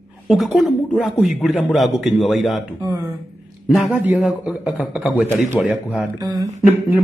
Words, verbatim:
Ungekuona mundu urakuhingurira murango kinywa wa iratu na agathia akagweta ritwa riaku handu